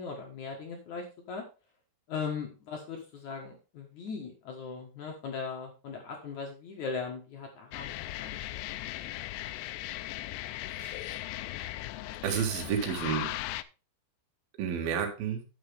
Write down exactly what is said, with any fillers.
oder mehr Dinge vielleicht sogar. Ähm, was würdest du sagen, wie, also, ne, von der von der Art und Weise, wie wir lernen, wie hat daran Also, es ist wirklich 'n 'n Merken